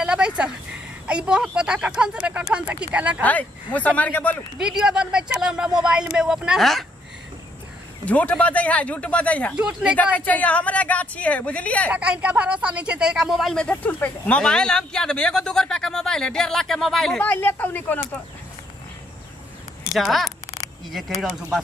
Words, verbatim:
लबै छ आई बहुत पता कखन से कखन तक की कला का है मु समार के बोलू वीडियो बनबै चल हमरा मोबाइल में वो अपना झूठ बाजै है झूठ बाजै है झूठ नहीं कहै छै हमरे गाछी है बुझलिए का इनका भरोसा नहीं छै त का मोबाइल में देखथुन पहिले मोबाइल हम क्या देबे एगो दो रुपया का मोबाइल है डेढ़ लाख के मोबाइल है मोबाइल लेतौ नहीं कोनो तो जा ई जे कहि रहल छु